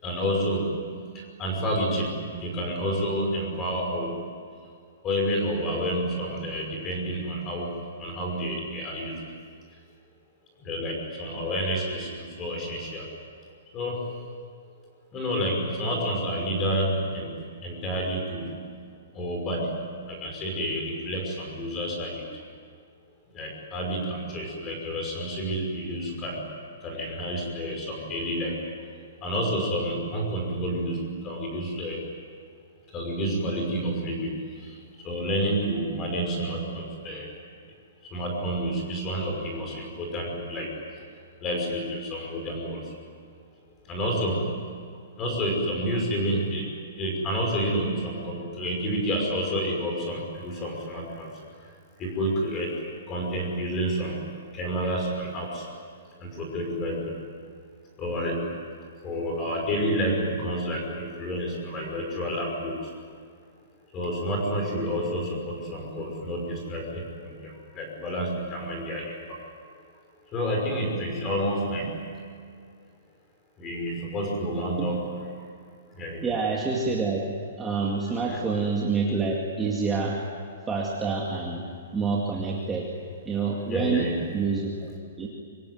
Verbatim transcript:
and also and far reaching. They can also empower or, or even overwhelm some uh, depending on how on how they, they are used. The, like some awareness is so essential. So you know like smartphones are neither en- entirely good or bad. I can say they reflect some users' habit, like habit and choice. Like a responsible use can can enhance the, some daily life, and also some uncontrolled use can reduce uh, can reduce quality of living. So learning to manage smartphones, uh, smartphone use is one of the most important life life skills in some modern worlds. And also, also some new saving, it, it, and also you know some co- creativity has also evolved some through some smartphones. People create content using some cameras and apps and photography. So uh, for our daily life becomes like influenced by virtual uploads. So smartphones should also support some goals, not distract it from them. Like balance determine their impact. So I think it is almost time we supposed to round up. Yeah, Yeah, I should say that um, smartphones make life easier, faster, and more connected. You know, yeah, yeah, when yeah. used wisely,